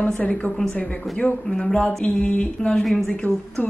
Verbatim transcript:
Uma série que eu comecei a ver com o Diogo, o meu namorado, e nós vimos aquilo tudo